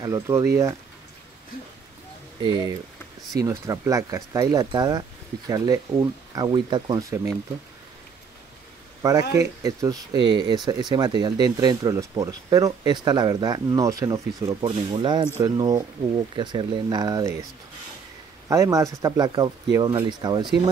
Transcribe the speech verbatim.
al otro día, eh, si nuestra placa está dilatada, echarle un agüita con cemento para que estos, eh, ese, ese material entre dentro de los poros. Pero esta, la verdad, no se nos fisuró por ningún lado, entonces no hubo que hacerle nada de esto. Además, esta placa lleva un alistado encima.